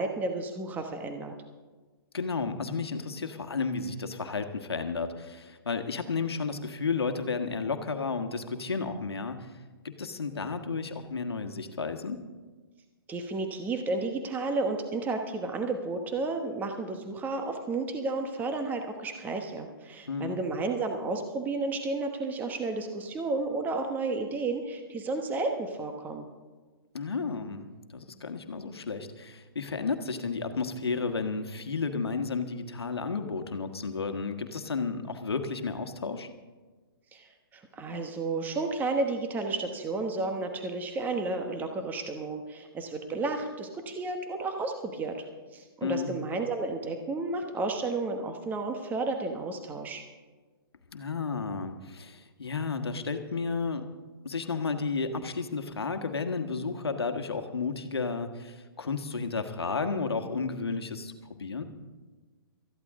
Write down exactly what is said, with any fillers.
Verhalten der Besucher verändert? Genau, also mich interessiert vor allem, wie sich das Verhalten verändert. Weil ich habe nämlich schon das Gefühl, Leute werden eher lockerer und diskutieren auch mehr. Gibt es denn dadurch auch mehr neue Sichtweisen? Definitiv, denn digitale und interaktive Angebote machen Besucher oft mutiger und fördern halt auch Gespräche. Beim Mhm. gemeinsamen Ausprobieren entstehen natürlich auch schnell Diskussionen oder auch neue Ideen, die sonst selten vorkommen. Ja, das ist gar nicht mal so schlecht. Wie verändert sich denn die Atmosphäre, wenn viele gemeinsam digitale Angebote nutzen würden? Gibt es dann auch wirklich mehr Austausch? Also schon kleine digitale Stationen sorgen natürlich für eine lockere Stimmung. Es wird gelacht, diskutiert und auch ausprobiert. Und das Mhm. gemeinsame Entdecken macht Ausstellungen offener und fördert den Austausch. Ah, ja, da stellt mir sich noch mal die abschließende Frage: Werden denn Besucher dadurch auch mutiger, Kunst zu hinterfragen oder auch Ungewöhnliches zu probieren?